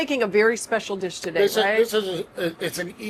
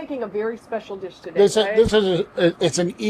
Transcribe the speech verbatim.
Making a very special dish today, this, right? Is, this is a, it's an